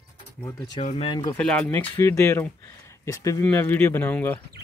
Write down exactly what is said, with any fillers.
बहुत अच्छा। और मैं इनको फ़िलहाल मिक्स फीड दे रहा हूँ, इस पर भी मैं वीडियो बनाऊँगा।